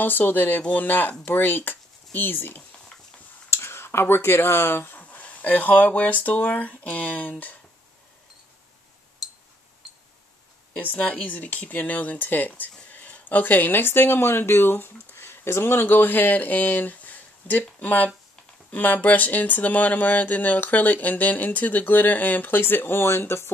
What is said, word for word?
so that it will not break easy. I work at uh, a hardware store, and it's not easy to keep your nails intact. Okay, next thing I'm going to do is I'm going to go ahead and dip my my brush into the monomer, then the acrylic, and then into the glitter, and place it on the